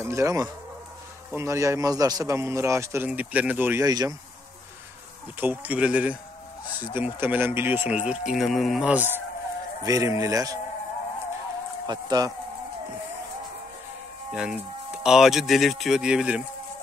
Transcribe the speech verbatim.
kendileri ama onlar yaymazlarsa ben bunları ağaçların diplerine doğru yayacağım. Bu tavuk gübreleri siz de muhtemelen biliyorsunuzdur. İnanılmaz verimliler. Hatta yani ağacı delirtiyor diyebilirim.